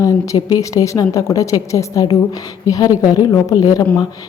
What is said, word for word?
అని చెప్పి స్టేషన్ అంతా కూడా చెక్ చేస్తాడు. విహారి గారు లోపల లేరమ్మా,